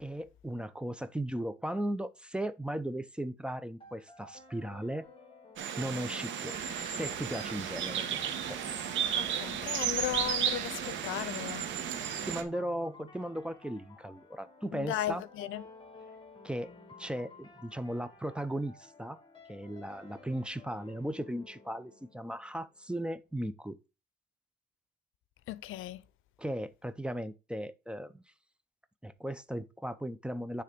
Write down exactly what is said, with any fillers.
è una cosa, ti giuro, quando, se mai dovessi entrare in questa spirale, non esci più, se ti piace il genere. Ok, andrò, andrò ad aspettarmelo. Ti manderò, ti mando qualche link allora. Tu pensa Dai, va bene. che c'è, diciamo, la protagonista, che è la, la principale, la voce principale si chiama Hatsune Miku, Ok. che è praticamente, eh, e questa qua poi entriamo nella